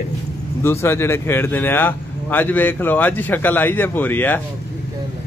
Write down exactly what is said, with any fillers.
दूसरा जेडे खेडते ने आ अज वेख लो अज शक्ल आई जे पूरी है।